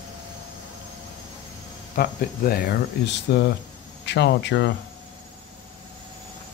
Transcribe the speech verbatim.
That bit there is the charger